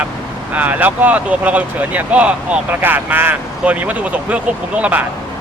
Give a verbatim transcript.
อ่าแล้วก็ตัวพรกฉุกเฉินเนี่ยก็ออกประกาศมาโดยมีวัตถุประสงค์เพื่อควบคุมโรคระบาด